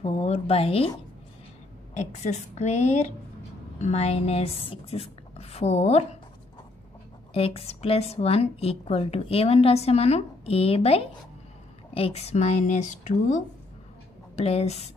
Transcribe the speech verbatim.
four by x square minus x four x plus one equal to a one రాసామను a by x minus two plus